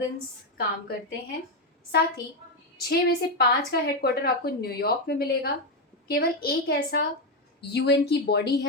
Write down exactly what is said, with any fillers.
काम करते हैं। साथ ही छः में से पाँच का हेडक्वार्टर आपको न्यूयॉर्क में मिलेगा। केवल एक ऐसा यूएन की बॉडी है